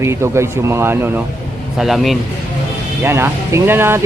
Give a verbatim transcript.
Dito guys yung mga ano no, salamin. Yan ha, tingnan natin.